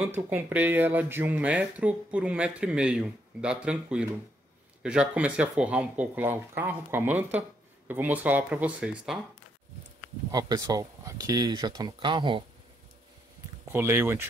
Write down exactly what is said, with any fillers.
Enquanto eu comprei ela de um metro por um metro e meio, dá tranquilo. Eu já comecei a forrar um pouco lá o carro com a manta, eu vou mostrar lá pra vocês, tá? Ó pessoal, aqui já tá no carro, ó. Colei o anti